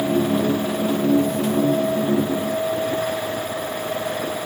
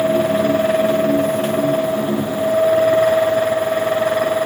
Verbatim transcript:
(no speech)